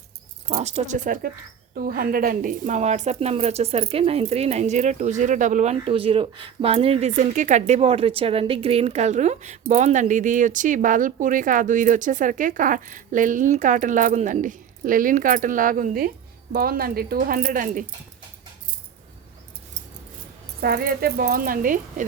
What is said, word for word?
Cost వచ్చేసరికి two hundred అండి. మా వాట్సాప్ నెంబర్ వచ్చేసరికి nine three nine zero two zero double one two zero. Bandhani డిజైన్కి కడ్డీ బార్డర్ ఇచ్చాడండి, గ్రీన్ కలరు బాగుందండి. ఇది వచ్చి బాదల్పూరి కాదు, ఇది వచ్చేసరికి కా లెలిన్ కాటన్ లాగా ఉందండి, లెలిన్ కాటన్ లాగా ఉంది, బాగుందండి. టూ హండ్రెడ్ అండి. సారీ అయితే బాగుందండి.